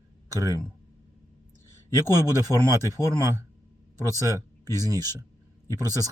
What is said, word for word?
Криму. Якою буде формат і форма, про це пізніше. І про це